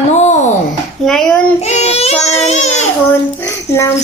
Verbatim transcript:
Ano? Ngayon, panahon ng